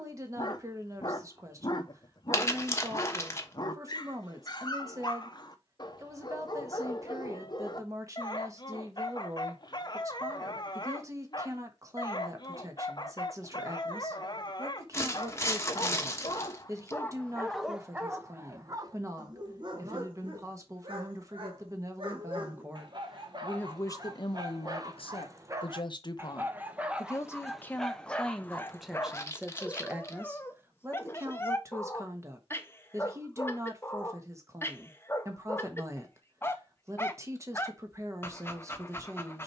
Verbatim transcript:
Emily did not appear to notice this question, but remained thoughtful for a few moments, and then said, "It was about that same period that the Marchioness de Villeroy expired." "The guilty cannot claim that protection," said Sister Agnes. "Let the Count look to his conduct, that he do not forfeit his claim." Bonald, if it had been possible for him to forget the benevolent Valancourt, would have wished that Emily might accept the just Du Pont. "The guilty cannot claim that protection," said Sister Agnes. "Let the Count look to his conduct, that he do not forfeit his claim, and profit by it. Let it teach us to prepare ourselves for the change